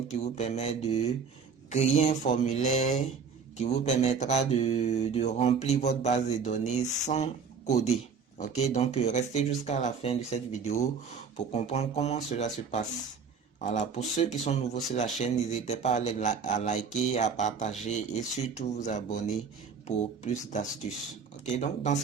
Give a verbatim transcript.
qui vous permet de créer un formulaire qui vous permettra de, de remplir votre base de données sans coder. Ok, donc restez jusqu'à la fin de cette vidéo pour comprendre comment cela se passe. Voilà, pour ceux qui sont nouveaux sur la chaîne, n'hésitez pas à, les, à liker, à partager et surtout vous abonner pour plus d'astuces. Ok, donc dans